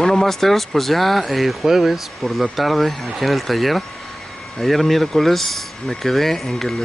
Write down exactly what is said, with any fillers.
Bueno, Masters, pues ya eh, jueves por la tarde aquí en el taller. Ayer miércoles me quedé en que le